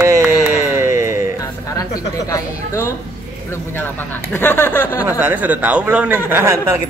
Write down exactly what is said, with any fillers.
Hey. Nah sekarang tim D K I itu belum punya lapangan. Mas Anies sudah tahu belum nih? Ntar kita